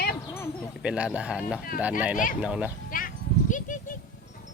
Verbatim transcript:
นี่จะเป็นร้านอาหารเนาะด้านในเนาะพี่น้องเนาะ